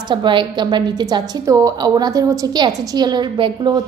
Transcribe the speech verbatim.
Bag আমরা নিতে চাচ্ছি। তো ওনাদের হচ্ছে কি এসেনশিয়ালের ব্যাগগুলো